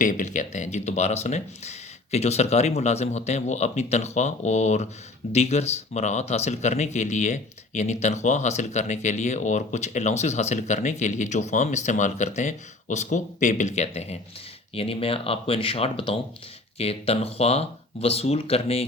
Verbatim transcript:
पे बिल कहते हैं। जी दोबारा सुने कि जो सरकारी मुलाजिम होते हैं वो अपनी तनख्वाह और दीगर मराहत हासिल करने के लिए, यानी तनख्वाह हासिल करने के लिए और कुछ अलाउंसेस हासिल करने के लिए जो फॉर्म इस्तेमाल करते हैं उसको पे बिल कहते हैं। यानी मैं आपको इन शॉर्ट बताऊं कि तनख्वाह वसूल करने